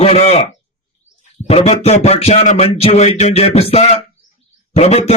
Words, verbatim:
కూడా ప్రభుత్వ పక్షాన మంచి వైద్యం చేపిస్తా ప్రభుత్వ